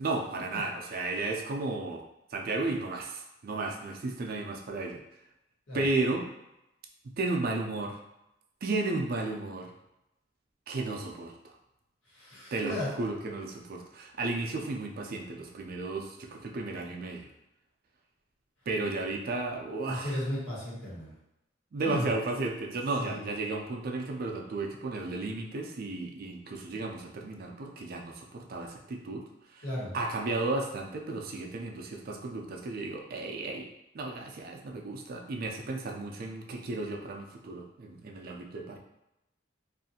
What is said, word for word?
No, para nada. O sea, ella es como Santiago y no más. No más, no existe nadie más para ella. Claro. Pero tiene un mal humor. Tiene un mal humor que no soporto. Te lo juro que no lo soporto. Al inicio fui muy paciente, los primeros, yo creo que el primer año y medio. Pero ya ahorita, uah, Si eres muy paciente, man. demasiado paciente. Yo no, ya, ya llegué a un punto en el que en verdad tuve que ponerle límites y, y incluso llegamos a terminar porque ya no soportaba esa actitud. Claro. Ha cambiado bastante, pero sigue teniendo ciertas conductas que yo digo, hey, hey, no, gracias, no me gusta. Y me hace pensar mucho en qué quiero yo para mi futuro en, en el ámbito de pareja.